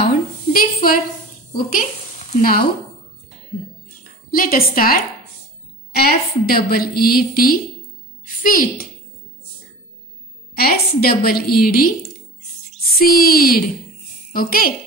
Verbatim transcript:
sound differ. Okay, now let us start. F double E T, feet. S double E D, seed. Okay.